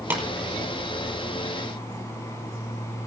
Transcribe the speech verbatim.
(no speech)